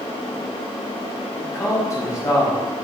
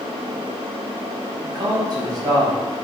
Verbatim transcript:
Come to this God.